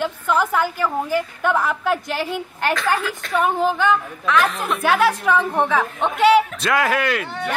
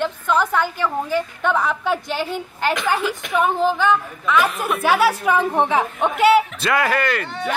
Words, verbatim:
जब सौ साल के होंगे तब आपका जय हिंद ऐसा ही स्ट्रांग होगा, आज से ज्यादा स्ट्रांग होगा। ओके, जय हिंद।